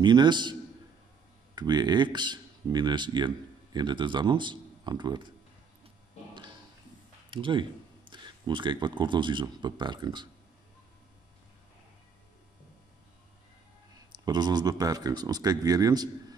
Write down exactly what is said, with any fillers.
minus twee x minus een. En dit is dan ons antwoord. Ons sê, kom ons kyk wat kort ons hierso, beperkings. Wat is ons beperkings? Ons kyk weer eens,